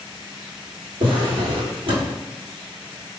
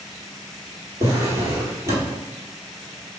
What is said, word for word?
(no speech)